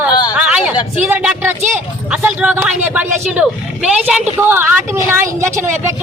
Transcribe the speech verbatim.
Sridhar doctor వచ్చి అసలు రోగం ఆయన ఏర్పాటు చేసిండు. పేషెంట్ కు హార్ట్ మీద ఇంజక్షన్ ఎఫెక్ట్